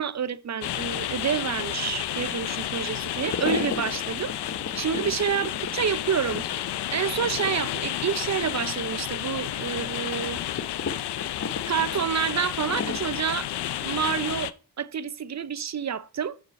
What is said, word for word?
öğretmen ödev vermiş geri dönüşüm projesi diye. Öyle bir başladım. Şimdi bir şeyler yaptıkça yapıyorum. En son şey yaptım. İlk şeyle başladım işte bu e, kartonlardan falan çocuğa Mario aterisi gibi bir şey yaptım.